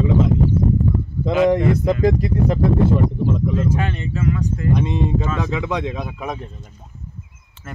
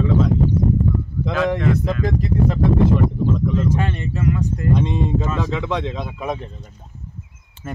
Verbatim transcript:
सगळं भारी. तर ही सफेद किती सफेद कशी वाटते तुम्हाला कलर? छान एकदम मस्त आहे. आणि गड्डा गडबाज आहे का, असा कडक आहे का गड्डा?